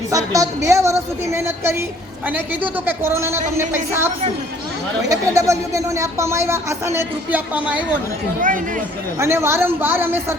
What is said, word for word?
સતત બે વર્ષ સુધી મહેનત કરી અને કીધું હતું કે કોરોનાના તમને પૈસા આપશું. એપીડબ્લ્યુ બહેનોને આપવામાં આવ્યા, આશાને એક રૂપિયા આપવામાં આવ્યો નથી. અને વારંવાર અમે